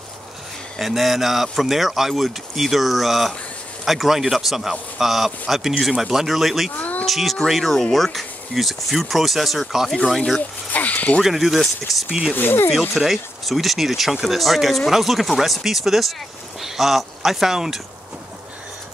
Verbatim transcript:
And then uh, from there, I would either, uh, I'd grind it up somehow. Uh, I've been using my blender lately. A cheese grater will work. You use a food processor, coffee grinder. But we're going to do this expediently in the field today, so we just need a chunk of this. Alright guys, when I was looking for recipes for this, uh, I found